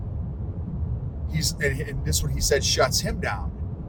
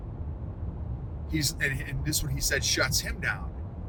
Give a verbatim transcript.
he's and, and this one he said shuts him down.